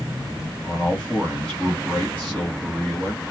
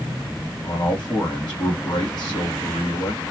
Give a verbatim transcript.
On all four ends were bright silvery electrodes.